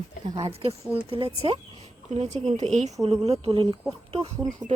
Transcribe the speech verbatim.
দেখো আজকে ফুল তুলেছে তুলেছে কিন্তু এই ফুলগুলো তোলেনি, কত ফুল ফুটে